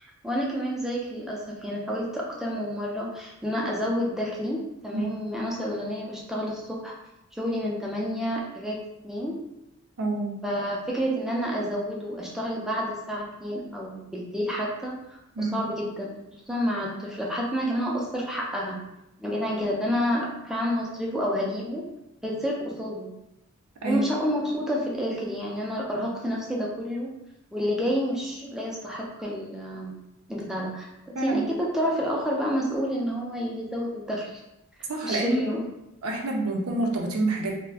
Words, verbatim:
وأنا كمان زيِّك للأسف، يعني حاولت أكتر من مرّة إن أنا أزوّد دخلي إمم. تمام، أنا صيدلانية باشتغل الصبح شغلي من تمانية لغاية اتنين آه. ففكرة إن أنا أزوّده أشتغل بعد الساعة اتنين أو بالليل حتى، إمم. صعب جدًا خصوصًا مع الطفلة، فحاسة إن أنا كمان هاقصّر في حقها، يعني بعيد عن كده إن أنا فعلًا هاصرفه أو هاجيبه هيتصرف قصاده، ومش أيوه. هابقى مبسوطة في الآخر، يعني أنا أرهقت نفسي ده كلّه واللي جاي مش لا يستحق ال البتاع ده، بس يعني إمم. أكيد الطرف الآخر بقى مسؤول إن هو يزوّد الدخل صح، مش لإن كلّه. إحنا بنكون مرتبطين بحاجات